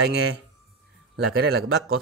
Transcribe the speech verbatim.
tai nghe là cái này là bác có